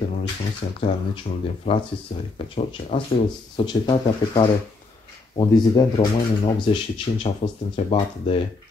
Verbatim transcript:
nu este actual niciunul din frații țării, căci orice. Asta e o societate pe care un dizident român în optzeci și cinci a fost întrebat de